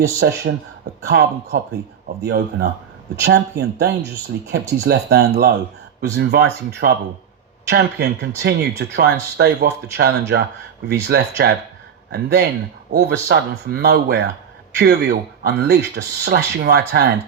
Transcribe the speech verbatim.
This session, a carbon copy of the opener. The champion dangerously kept his left hand low, was inviting trouble. Champion continued to try and stave off the challenger with his left jab, and then, all of a sudden from nowhere, Curiel unleashed a slashing right hand